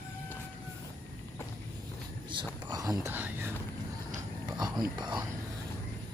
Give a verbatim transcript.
So paahon tayo. Paahon, paahon.